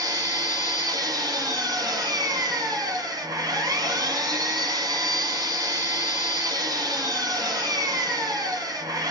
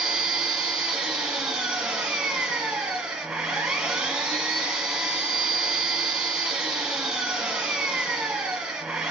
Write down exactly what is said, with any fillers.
(no speech)